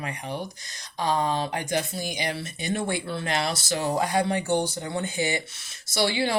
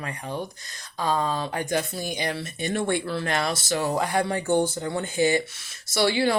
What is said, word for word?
my health. Um, I definitely am in the weight room now, so I have my goals that I want to hit. So, you know,